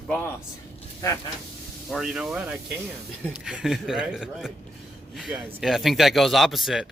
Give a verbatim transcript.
boss. Or you know what? I can. Right? Right. You guys can. Yeah, I think that goes opposite.